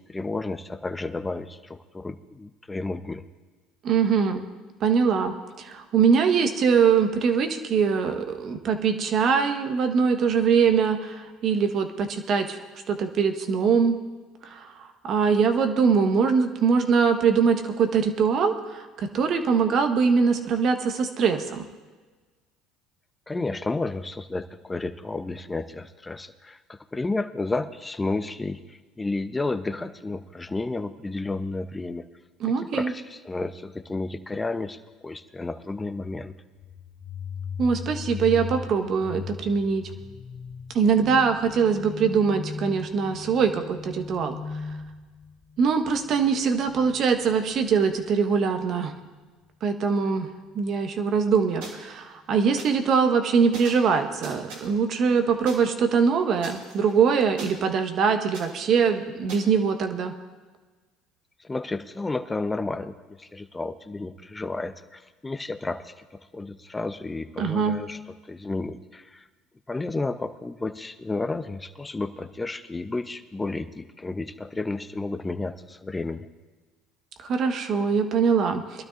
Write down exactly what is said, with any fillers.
тревожность, а также добавить структуру твоему дню. Мгм. Поняла. У меня есть э, привычки э, попить чай в одно и то же время или вот почитать что-то перед сном. А я вот думаю, можно, можно придумать какой-то ритуал, который помогал бы именно справляться со стрессом. Конечно, можно создать такой ритуал для снятия стресса. Как пример, запись мыслей или делать дыхательные упражнения в определенное время. Ну, Такие окей. практики становятся такими якорями спокойствия на трудные моменты. О, спасибо, я попробую это применить. Иногда хотелось бы придумать, конечно, свой какой-то ритуал. Но просто не всегда получается вообще делать это регулярно. Поэтому я еще в раздумьях. А если ритуал вообще не приживается, лучше попробовать что-то новое, другое, или подождать, или вообще без него тогда. Смотри, в целом это нормально, если ритуал тебе не приживается. Не все практики подходят сразу и Ага. позволяют что-то изменить. Полезно попробовать э, разные способы поддержки и быть более гибким, ведь потребности могут меняться со временем. Хорошо, я поняла.